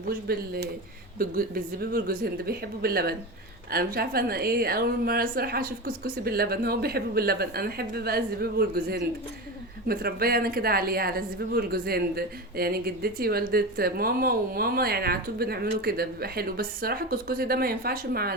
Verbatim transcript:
بوش بال بالزبيب والجوز هند، بيحبوا باللبن. انا مش عارفه انا ايه، اول مره الصراحه اشوف كسكسي باللبن، هو بيحبوا باللبن، انا احب بقى الزبيب والجوز هند، متربيه انا كده عليه، على الزبيب والجوز هند. يعني جدتي والده ماما وماما يعني على طول بنعمله كده، بيبقى حلو. بس الصراحه الكسكسي ده ما ينفعش مع